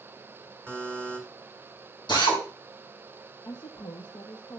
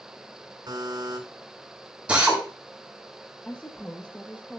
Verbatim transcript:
I suppose that is